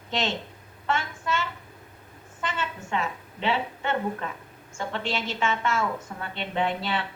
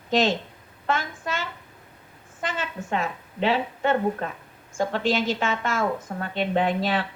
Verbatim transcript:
Oke, pasar sangat besar dan terbuka. Seperti yang kita tahu, semakin banyak